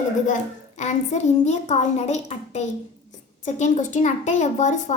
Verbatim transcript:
எழுதுக. ஆன்சர் இந்திய கால்நடை அட்டை. செகண்ட் கொஸ்டின், அட்டை எவ்வாறு